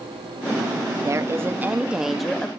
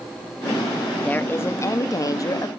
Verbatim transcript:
There isn't any danger of